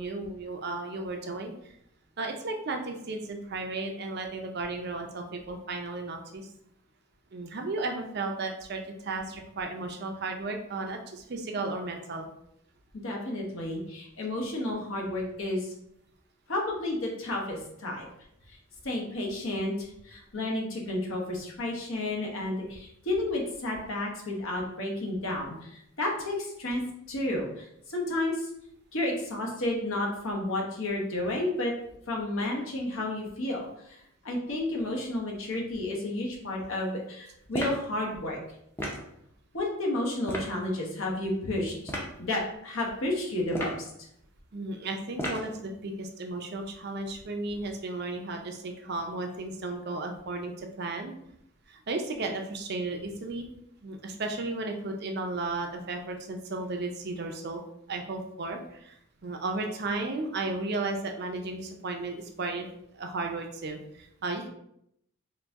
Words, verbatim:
You you uh you were doing. Uh, it's like planting seeds in private and letting the garden grow until people finally notice. Mm, Have you ever felt that certain tasks require emotional hard work, uh, not just physical or mental? Definitely. Emotional hard work is probably the toughest type. Staying patient, learning to control frustration, and dealing with setbacks without breaking down. That takes strength too. Sometimes you're exhausted not from what you're doing, but from managing how you feel. I think emotional maturity is a huge part of real hard work. What emotional challenges have you pushed that have pushed you the most? Mm, I think one of the biggest emotional challenge for me has been learning how to stay calm when things don't go according to plan. I used to get frustrated easily, mm, especially when I put in a lot of efforts and still didn't see the result I hoped for. Uh, over time, I realized that managing disappointment is part of a hard work too. Uh,